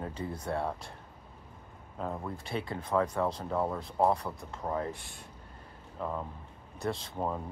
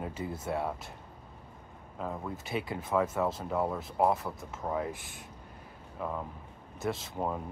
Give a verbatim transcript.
to do that. Uh, we've taken five thousand dollars off of the price. Um, this one